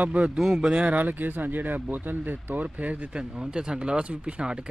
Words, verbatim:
अब दू बंदियां रल के जेड़ा बोतल दे तौर फेर दित्ते हुण ते ग्लास भी पिछां हट